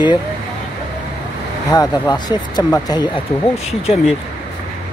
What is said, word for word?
هذا الرصيف تم تهيئته شيء جميل.